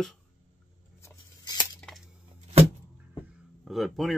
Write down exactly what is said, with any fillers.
I've had plenty